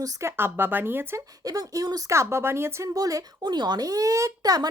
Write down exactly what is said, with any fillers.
ইউনূসকে আব্বা বানিয়েছেন এবং ইউনূসকে আব্বা বানিয়েছেন বলে উনি অনেকটা